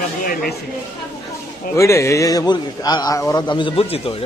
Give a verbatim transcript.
ওইটাই এই যে মুরগি ওরা আমি যে বুঝছি তো